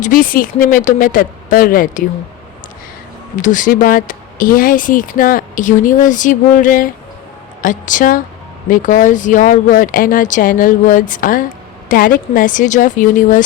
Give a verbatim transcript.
कुछ भी सीखने में तो मैं तत्पर रहती हूँ। दूसरी बात, एआई सीखना यूनिवर्स जी बोल रहे हैं। अच्छा, because your word and our channel words are direct message of universe